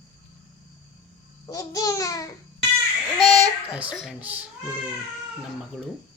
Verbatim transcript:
S friends, ಇವಳು ನಮ್ಮ ಮಗಳು.